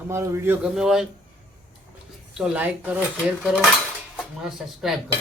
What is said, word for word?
અમારો વિડીયો ગમ્યો હોય તો લાઈક કરો, શેર કરો, સબસ્ક્રાઈબ કરો.